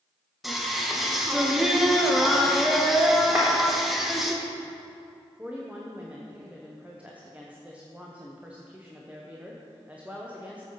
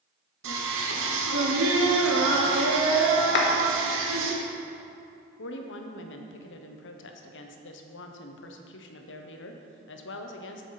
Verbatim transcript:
So here I am. forty-one women picketed in protest against this wanton persecution of their leader, as well as against